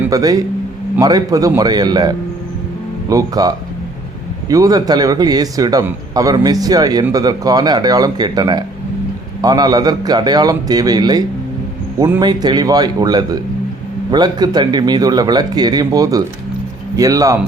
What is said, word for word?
என்பதை மறைப்பது முறையல்ல. லூக்கா. யூத தலைவர்கள் இயேசுவிடம் அவர் மெசியா என்பதற்கான அடையாளம் கேட்டன. ஆனால் அதற்கு அடையாளம் தேவையில்லை, உண்மை தெளிவாய் உள்ளது. விளக்கு தண்டின் மீதுள்ள விளக்கு எரியும் போது எல்லாம்